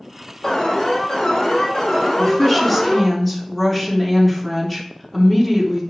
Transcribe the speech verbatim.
Officious hands, Russian and French, immediately